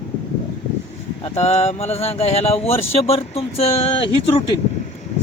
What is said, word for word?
आता मला सांगा, ह्याला वर्षभर तुमचं हीच रुटीन